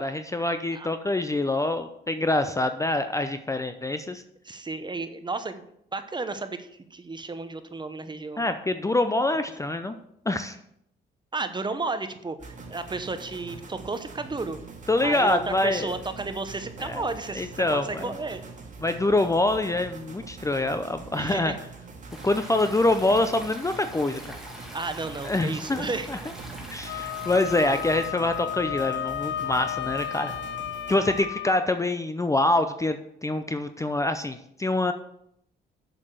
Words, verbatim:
A gente chamou aqui Tocangelo, ó, é engraçado, né? As diferenças. Sim, nossa, bacana saber que, que chamam de outro nome na região. É, porque Duromole é estranho, não? Ah, Duromole, tipo, a pessoa te tocou, você fica duro. Tô ligado, a mas... pessoa toca em você, você fica mole, você então, consegue mas... correr. Mas Duromole é muito estranho. Quando fala Duromole, eu só me lembro de outra coisa, cara. Ah, não, não, é isso. Mas é, aqui a gente chamava Tocangelo, era muito massa, né, cara? Que você tem que ficar também no alto, tem, tem um que tem uma, assim, tem uma